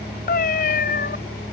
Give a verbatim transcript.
(no speech)